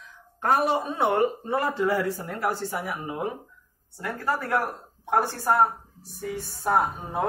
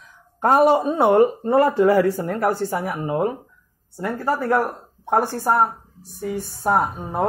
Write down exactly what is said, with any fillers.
Kalau nol, nol adalah hari Senin, kalau sisanya nol, Senin kita tinggal, kalau sisa sisa nol